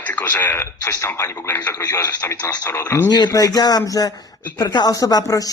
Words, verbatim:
Tylko, że coś tam pani w ogóle mi zagroziła, że wstawi to na stole od razu. Nie, powiedziałam, że ta osoba prosi